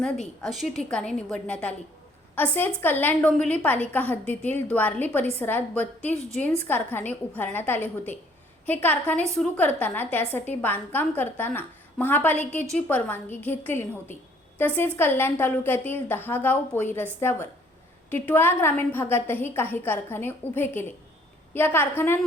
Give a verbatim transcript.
नदी अशी ठिकाणे निवडण्यात आली। असेच कल्याण डोंबिवली पालिका हद्दीतील द्वारली परिसरात बत्तीस जीन्स कारखाने उभारण्यात आले होते। हे कारखाने सुरू करताना त्यासाठी बांधकाम करताना महापालिकेची परवानगी घेतलेली नव्हती। तसेच कल्याण तालुक्यातील दहा गाव पोई रस्त्यावर टिटवाळा ग्रामीण भागातही काही कारखाने उभे केले। या कारखान्यांमध्ये